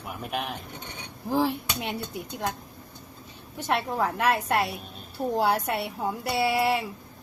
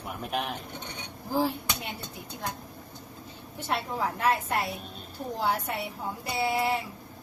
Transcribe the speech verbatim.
หวานไม่ได้เฮ้ยแมนยูติที่รักผู้ชายก็หวานได้ใส่ถั่วใส่หอมแดง